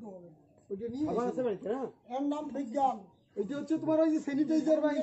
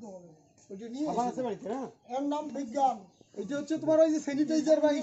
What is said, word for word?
ওটা নিয়ে আমার আছে বাড়িতে, হ্যাঁ। এর নাম বিজ্ঞান। এটা হচ্ছে তোমার ওই যে স্যানিটাইজার বা